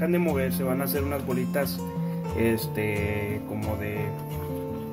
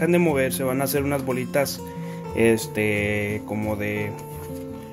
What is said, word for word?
de mover se van a hacer unas bolitas este como de